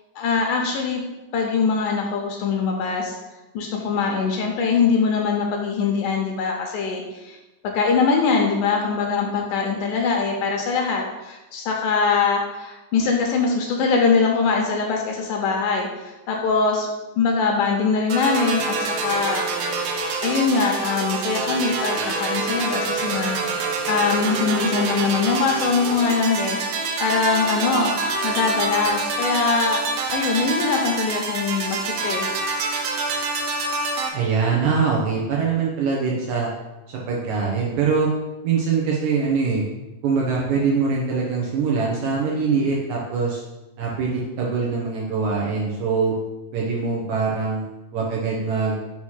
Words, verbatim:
Ah, actually 'pag yung mga anak ko gustong lumabas, gustong kumain siyempre hindi mo naman mapaghihindian 'di ba, kasi pagkain naman 'yan 'di ba, kumbaga ang pagkain talaga, eh, para sa lahat. Saka minsan kasi mas gusto talaga nilang kumain sa labas kaysa sa bahay. Tapos kumbaga bonding na rin namin at saka ayun nga, um, masaya kami 'pag kakain sa labas kasi nga, um, minsan-minsan lang naman yung kaso yun nga lang din, parang ano, nadadalas kaya ayun nahihirapan tuloy akong magtipid. Ayan, ah, okey. Para naman pala din sa sa pagkain. Pero minsan kasi ano, eh, kumbaga puwede mo rin talagang simulan sa maliliit tapos, ah, predictable na mga gawain. So, puwede mo parang 'wag agad mag